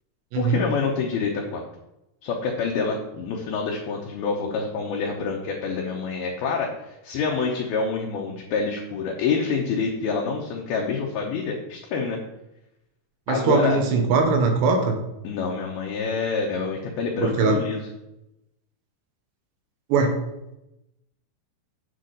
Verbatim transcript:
Por que minha Uhum. mãe não tem direito a cota? Só porque a pele dela, no final das contas, meu avô casou com uma mulher branca e a pele da minha mãe é clara. Se minha mãe tiver um irmão de pele escura, ele tem direito e ela não, sendo que é a mesma família? Estranho, né? Mas tua mãe não Agora, se enquadra na cota? não, minha mãe é. Minha mãe tem pele Porque branca, olho ela. liso. Ué,